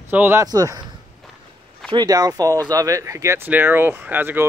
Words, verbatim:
So that's the three downfalls of it. It gets narrow as it goes